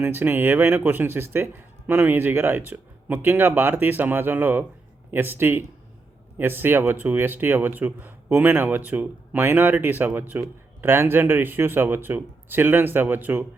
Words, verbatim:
సంబంధించిన ఏవైనా క్వశ్చన్స్ ఇస్తే మనం ఈజీగా రాయొచ్చు. ముఖ్యంగా భారతీయ సమాజంలో ఎస్టీ ఎస్సీ అవ్వచ్చు, ఎస్టీ అవ్వచ్చు, ఉమెన్ అవ్వచ్చు, మైనారిటీస్ అవ్వచ్చు, ట్రాన్స్జెండర్ ఇష్యూస్ అవ్వచ్చు, చిల్డ్రన్స్ అవ్వచ్చు,